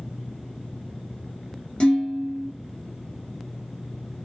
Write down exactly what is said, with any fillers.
(no speech)